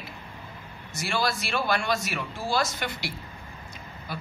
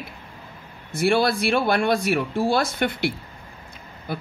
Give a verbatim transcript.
zero was zero, one was zero, two was fifty.